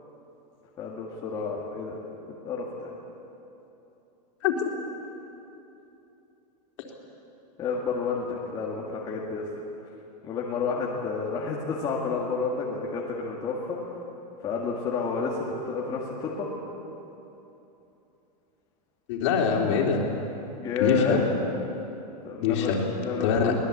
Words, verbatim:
هذا بسرعة إذا عرفت يا أخبار والدك. لا أنا بكره الحاجات دي أصلا. بيقول لك مرة واحد راح يتصعب على أخبار والدك، بعد كده افتكر إنه توفى فقال له بسرعة هو لسه في نفس التربة. لا يا عم ايه ده؟ يشهد يشهد. طب انا